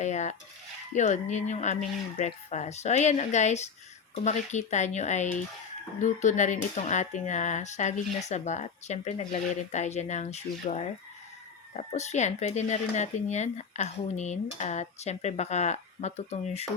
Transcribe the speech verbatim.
Kaya, yun, yun yung aming breakfast. So, ayan guys, kung makikita nyo ay luto na rin itong ating uh, saging na saba. At syempre, naglagay rin tayo dyan ng sugar. Tapos yan, pwede na rin natin yan ahunin. At syempre, baka matutong yung sugar.